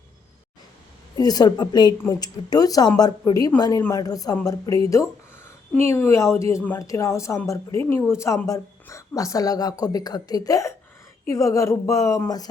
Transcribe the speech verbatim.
ಇದು ಸ್ವಲ್ಪ ಪ್ಲೇಟ್ ಮುಚ್ಚಿಬಿಟ್ಟು ಸಾಂಬಾರು ಪುಡಿ, ಮನೇಲಿ ಮಾಡಿರೋ ಸಾಂಬಾರು ಪುಡಿ ಇದು. ನೀವು ಯಾವ್ದು ಯೂಸ್ ಮಾಡ್ತೀರೋ ಆ ಸಾಂಬಾರು ಪುಡಿ ನೀವು ಸಾಂಬಾರು ಮಸಾಲಾಗೆ ಹಾಕ್ಕೋಬೇಕಾಗ್ತೈತೆ. ಇವಾಗ ರುಬ್ಬೋ ಮಸಾಲೆ